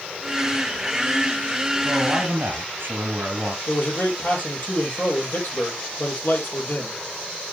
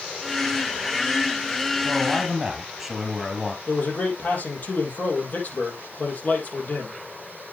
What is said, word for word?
Well, why the map? Show me where I want. There was a great passing to and fro in Vicksburg, but its lights were dim.